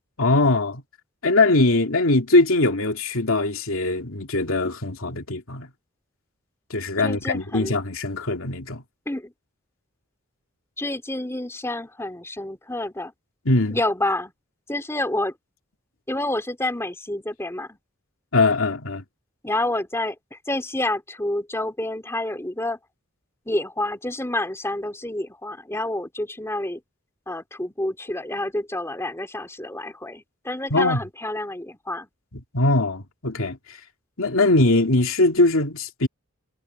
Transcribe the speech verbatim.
哦，哎，那你那你最近有没有去到一些你觉得很好的地方呀？就是让最你感觉印近很，象很深刻的那种。最近印象很深刻的嗯有吧？就是我，因为我是在美西这边嘛，嗯嗯嗯然后我在在西雅图周边，它有一个野花，就是满山都是野花，然后我就去那里呃徒步去了，然后就走了两个小时的来回，但是看到哦很漂亮的野花。哦，OK，那那你你是就是